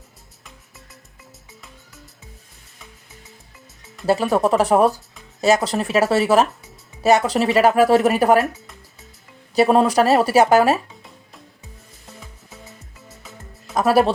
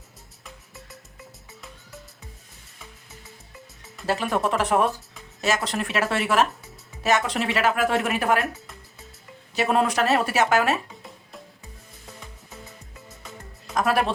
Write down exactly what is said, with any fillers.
দেখলেন তো কতটা সহজ এই আকর্ষণীয় পিঠাটা তৈরি করা। এই আকর্ষণীয় পিঠাটা আপনারা তৈরি করে নিতে পারেন যে কোনো অনুষ্ঠানে, অতিথি আপ্যায়নে। আপনাদের